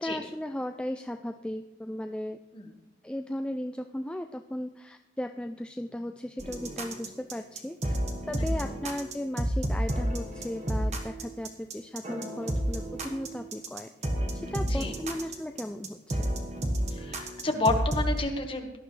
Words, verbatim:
এটা জি। আসলে হওয়াটাই স্বাভাবিক। মানে হুম। এই ধরনের ঋণ যখন হয় তখন যে আপনার দুশ্চিন্তা হচ্ছে সেটাও কিন্তু আমি বুঝতে পারছি। তবে আপনার যে মাসিক আয়টা হচ্ছে বা দেখা যায় আপনার যে সাধারণ খরচগুলো প্রতিনিয়ত আপনি করেন, সেটা জি। বর্তমানে আসলে কেমন হচ্ছে? আচ্ছা বর্তমানে যেহেতু যে